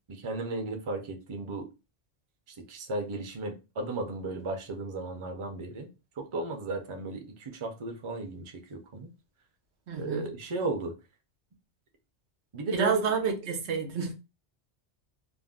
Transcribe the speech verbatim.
Bir kendimle ilgili fark ettiğim bu işte kişisel gelişime adım adım böyle başladığım zamanlardan beri. Çok da olmadı zaten, böyle iki üç haftadır falan ilgimi çekiyor konu. Hı hı. Ee, şey oldu. Bir de Biraz böyle daha bekleseydin.